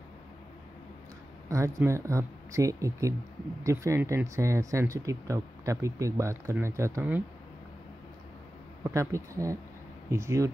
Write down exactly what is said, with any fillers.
आज मैं आपसे एक डिफरेंट एंड सेंसिटिव टॉपिक पे एक बात करना चाहता हूँ। वो टॉपिक है यूट्यूब